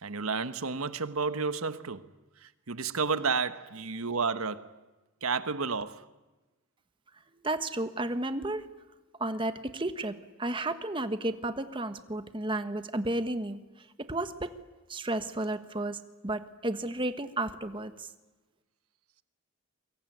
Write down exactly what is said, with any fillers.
and you learn so much about yourself too. You discover that you are uh, capable of. That's true. I remember on that Italy trip, I had to navigate public transport in language I barely knew. It was a bit stressful at first, but exhilarating afterwards.